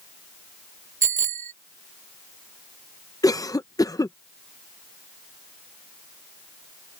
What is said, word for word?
(no speech)